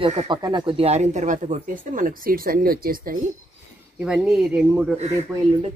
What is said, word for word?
ఒక పక్కన కొద్దిగా ఆరిన తర్వాత కొట్టేస్తే మనకు సీడ్స్ అన్నీ వచ్చేస్తాయి. ఇవన్నీ రెండు మూడు రేపు ఎల్లుండి